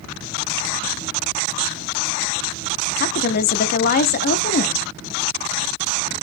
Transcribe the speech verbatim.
Hi, Elizabeth Eliza Opener.